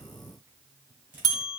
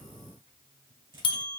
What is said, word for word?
(no speech)